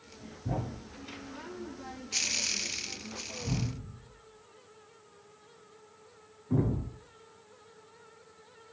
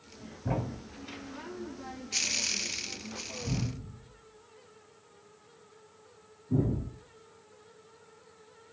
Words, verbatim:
(no speech)